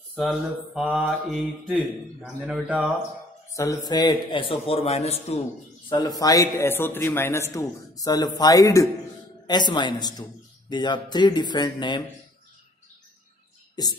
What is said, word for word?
Sulphite, ध्यान देना बेटा, sulphate S O four minus two, sulphite S O three minus two, sulphide S minus two. These are three different names